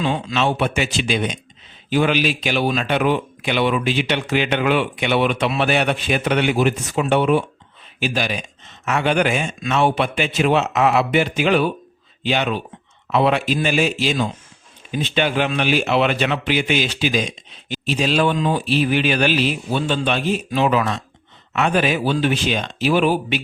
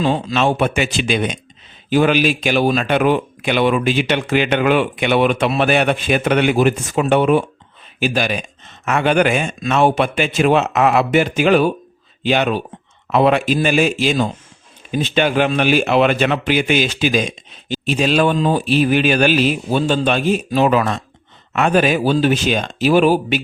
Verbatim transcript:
ನಾವು ಪತ್ತೆ ಹಚ್ಚಿದ್ದೇವೆ. ಇವರಲ್ಲಿ ಕೆಲವು ನಟರು, ಕೆಲವರು ಡಿಜಿಟಲ್ ಕ್ರಿಯೇಟರ್ಗಳು, ಕೆಲವರು ತಮ್ಮದೇ ಆದ ಕ್ಷೇತ್ರದಲ್ಲಿ ಗುರುತಿಸಿಕೊಂಡವರು ಇದ್ದಾರೆ. ಹಾಗಾದರೆ ನಾವು ಪತ್ತೆ ಹಚ್ಚಿರುವ ಆ ಅಭ್ಯರ್ಥಿಗಳು ಯಾರು? ಅವರ ಹಿನ್ನೆಲೆ ಏನು? ಇನ್ಸ್ಟಾಗ್ರಾಮ್ನಲ್ಲಿ ಅವರ ಜನಪ್ರಿಯತೆ ಎಷ್ಟಿದೆ? ಇದೆಲ್ಲವನ್ನು ಈ ವಿಡಿಯೋದಲ್ಲಿ ಒಂದೊಂದಾಗಿ ನೋಡೋಣ. ಆದರೆ ಒಂದು ವಿಷಯ, ಇವರು ಬಿಗ್